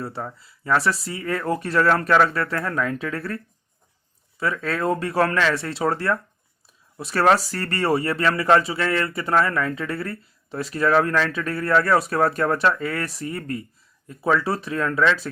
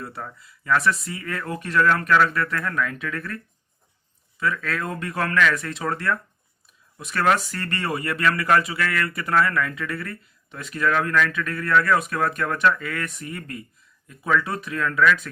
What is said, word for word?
होता है। यहाँ से सी ए ओ की जगह हम क्या रख देते हैं नाइन्टी डिग्री, फिर ए ओ बी को हमने ऐसे ही छोड़ दिया। उसके बाद सी बी ओ ये भी हम निकाल चुके हैं, ये कितना है नाइन्टी डिग्री, तो इसकी जगह भी नाइन्टी डिग्री आ गया। उसके बाद क्या बचा ए C B equal to three hundred